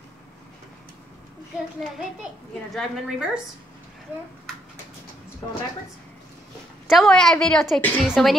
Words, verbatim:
You gonna drive them in reverse? Yeah. Just going backwards? Don't worry, I videotaped you, so when you